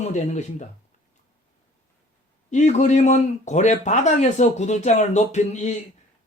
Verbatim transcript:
되는 것입니다. 이 그림은 고래 바닥에서 구들장을 높인 이